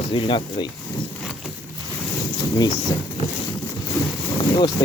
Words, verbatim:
звільняти місце. І ось